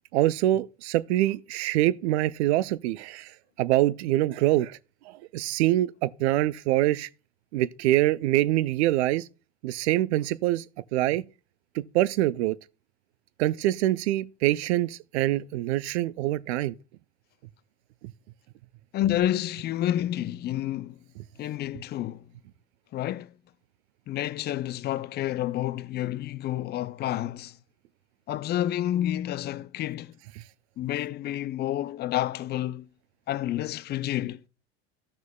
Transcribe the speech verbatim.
also subtly shaped my philosophy about you know growth. Seeing a plant flourish with care made me realize the same principles apply to personal growth: consistency, patience, and nurturing over time. And there is humility in in it too, right? Nature does not care about your ego or plans. Observing it as a kid made me more adaptable and less rigid.